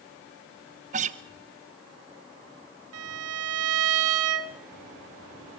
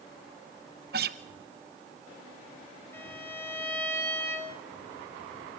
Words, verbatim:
(no speech)